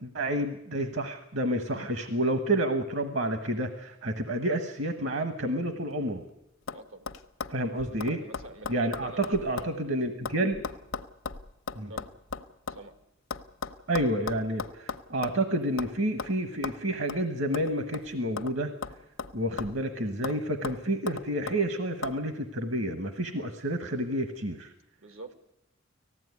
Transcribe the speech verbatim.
ده عيب، ده صح، ده ما يصحش. ولو طلع وتربى على كده هتبقى دي اساسيات معاه مكمله طول عمره. اه طبعا. فاهم قصدي يعني ايه؟ مثلا يعني مثلا اعتقد اعتقد ان الاجيال. مم. سامع سامع. ايوه يعني اعتقد ان في في في في حاجات زمان ما كانتش موجوده، واخد بالك ازاي؟ فكان في ارتياحيه شويه في عمليه التربيه، ما فيش مؤثرات خارجيه كتير. بالظبط.